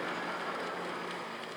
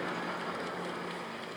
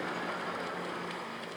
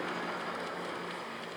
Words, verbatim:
(no speech)